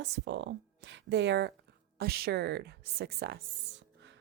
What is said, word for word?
successful, they are assured success.